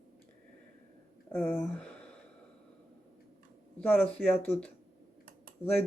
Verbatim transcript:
Зараз я тут зайду.